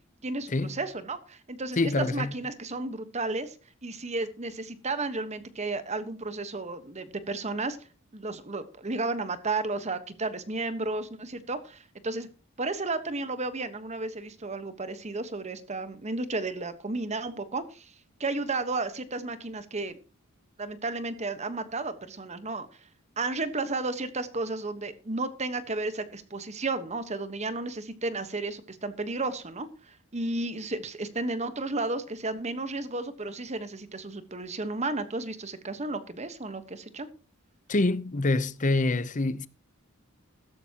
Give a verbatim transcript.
tiene su ¿Sí? proceso, ¿no? Entonces, Sí, claro que estas sí. máquinas que son brutales y si es- necesitaban realmente que haya algún proceso de, de personas, los, lo- llegaban a matarlos, a quitarles miembros, ¿no es cierto? Entonces, por ese lado también lo veo bien. Alguna vez he visto algo parecido sobre esta industria de la comida, un poco, que ha ayudado a ciertas máquinas que lamentablemente han, han matado a personas, ¿no? Han reemplazado ciertas cosas donde no tenga que haber esa exposición, ¿no? O sea, donde ya no necesiten hacer eso que es tan peligroso, ¿no? Y se- estén en otros lados que sean menos riesgosos, pero sí se necesita su supervisión humana. ¿Tú has visto ese caso en lo que ves o en lo que has hecho? Sí, de este, sí,